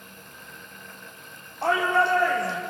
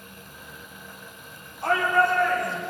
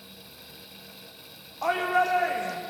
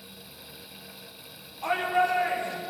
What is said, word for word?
Are you ready?